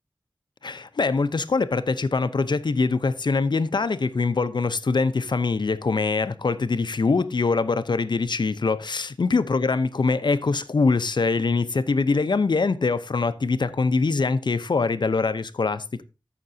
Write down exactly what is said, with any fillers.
Beh, molte scuole partecipano a progetti di educazione ambientale che coinvolgono studenti e famiglie, come raccolte di rifiuti o laboratori di riciclo. In più, programmi come Eco Schools e le iniziative di Lega Ambiente offrono attività condivise anche fuori dall'orario scolastico.